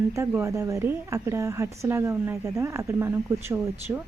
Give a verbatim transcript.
అంతా గోదావరి. అక్కడ హట్స్ లాగా ఉన్నాయి కదా, అక్కడ మనం కూర్చోవచ్చు.